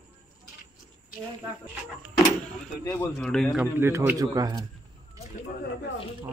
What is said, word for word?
Loading complete हो चुका है।